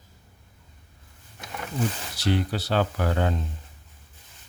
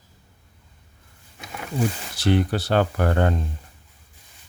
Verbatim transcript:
Uji kesabaran.